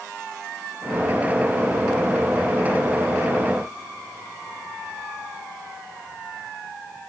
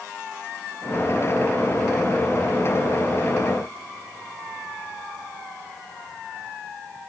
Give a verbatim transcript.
(no speech)